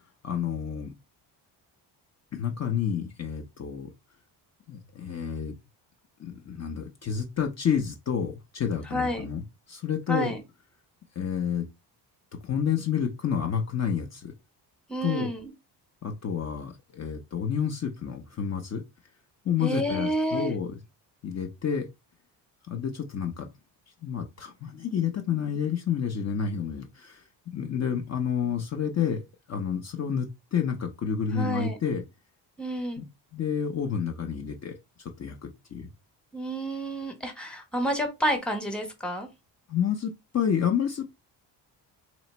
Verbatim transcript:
あの、中に、えっと、ええ、ん、なんだ、削ったチーズとチェダーかなんはい。かの、それと、はい。えっと、コンデンスミルクの甘くないやつうと、ん。あとは、えっと、オニオンスープの粉末を混ぜたやつへえ。を入れて、あ、で、ちょっとなんか、まあ、玉ねぎ入れたかな、入れる人もいるし、入れない人もいる。んで、あの、それで、あの、それを塗って、なんかぐるぐるにはい。巻いて、うん。で、オーブン中に入れて、ちょっと焼くっていう。うーん、え、甘じょっぱい感じですか？甘酸っぱい、あんまりす